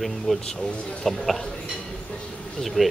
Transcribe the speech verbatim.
Ringwood Soul Thumper. This is great.